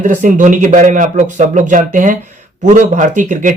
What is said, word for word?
महेंद्र सिंह धोनी के बारे में आप लोग सब लोग जानते हैं, पूर्व भारतीय क्रिकेट